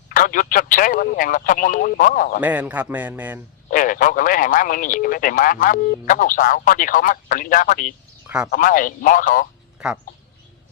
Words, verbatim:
เขาหยุดชดเชยวันอย่างรัฐธรรมนูญบ่แมนครับแมนแมนเออเขาก็เลยให้มามือหนีก็เลยได้มามากับลูกสาวพอดีเขามาปริญญาพอดีครับเขาไม่หม้อเขาครับ